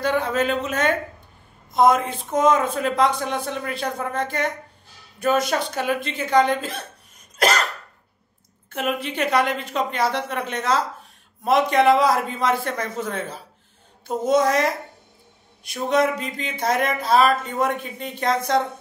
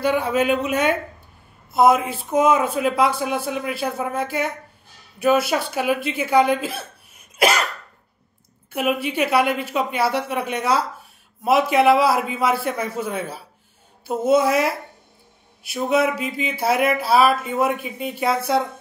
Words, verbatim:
अंदर अवेलेबल है। और इसको रसूल पाक सल्लल्लाहु अलैहि वसल्लम ने इरशाद फरमाया कि जो शख्स कलौंजी के काले कलौंजी के काले बीज को अपनी आदत में रख लेगा, मौत के अलावा हर बीमारी से महफूज रहेगा। तो वो है sugar, BP, thyroid, heart, liver, kidney, cancer,